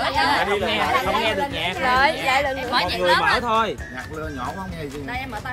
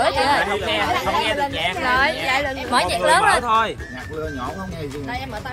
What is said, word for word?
Rồi, lại lần mở nhạc lớn lên. Nhạc nhỏ không nghe gì.